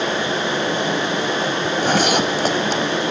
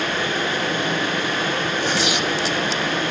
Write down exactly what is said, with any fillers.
(no speech)